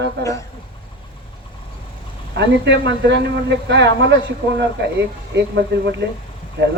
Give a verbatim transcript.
आणि ते मंत्र्यांनी म्हटले काय आम्हाला शिकवणार का? एक एक मंत्री म्हटले